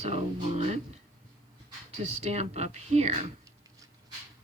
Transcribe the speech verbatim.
also want to stamp up here.